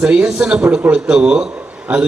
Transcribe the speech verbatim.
ಶ್ರೇಯಸ್ಸನ್ನು ಪಡ್ಕೊಳ್ತವೋ ಅದು